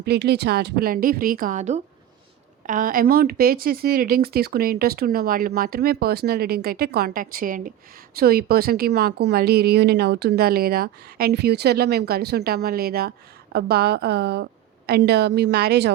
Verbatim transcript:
Completely chargeable అండి, free కాదు. Amount pay చేసి రీడింగ్స్ తీసుకునే ఇంట్రెస్ట్ ఉన్న వాళ్ళు మాత్రమే పర్సనల్ రీడింగ్ అయితే కాంటాక్ట్ చేయండి. సో ఈ పర్సన్కి మాకు మళ్ళీ రీయూనియన్ అవుతుందా లేదా, అండ్ ఫ్యూచర్లో మేము కలిసి ఉంటామా లేదా, బా అండ్ మీ మ్యారేజ్